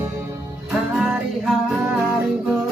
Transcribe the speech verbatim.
hari-hari